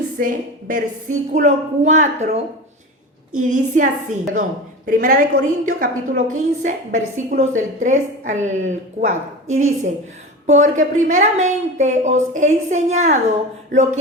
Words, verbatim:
versículo cuatro, y dice así, perdón, Primera de Corintios, capítulo quince, versículos del tres al cuatro, y dice: porque primeramente os he enseñado lo que